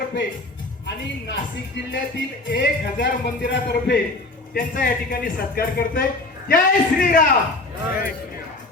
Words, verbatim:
आणि नाशिक जिल्ह्यातील एक हजार मंदिरातर्फे त्यांचा या ठिकाणी सत्कार करतोय. जय श्रीराम.